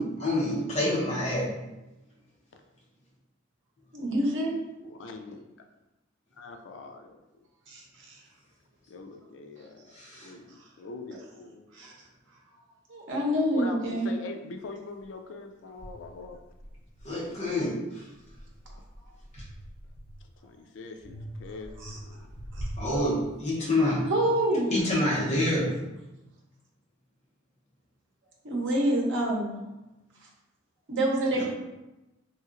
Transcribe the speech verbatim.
only play with my ass. You see? Well, I ain't I thought it was gay. It was gay. I know what else you say hey, before you move to your cousin's phone? What cousin? You said she was cousin. Oh, he to my Who? He to my Liv. Liv, um, that was in there.